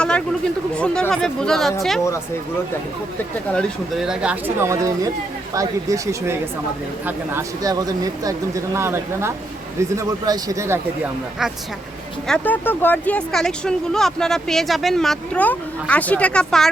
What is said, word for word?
কালারগুলো কিন্তু খুব সুন্দরভাবে বোঝা যাচ্ছে। আছে এগুলো দেখেন প্রত্যেকটা কালারই সুন্দর। এর আগে আসছিল আমাদের নেট পাইকারি দিয়ে শেষ হয়ে গেছে, আমাদের থাকে না। আশি টাকা আমাদের নেটটা একদম যেটা না রাখলে না রিজনেবল প্রাইস সেটাই রেখে দিই আমরা। আচ্ছা, এত এত গর্জিয়াস কালেকশনগুলো আপনারা পেয়ে যাবেন মাত্র আশি টাকা পার